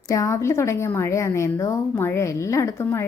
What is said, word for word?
രാവിലെ തുടങ്ങിയ മഴയാണ്, എന്തോ മഴ, എല്ലായിടത്തും മഴ.